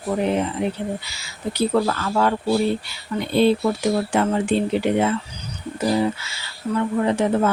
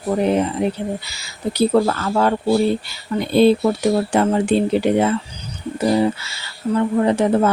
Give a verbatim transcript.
করে রেখে দেয়। তো কী করবো, আবার করি, মানে এই করতে করতে আমার দিন কেটে যায়। তো আমার ঘোরাতে এত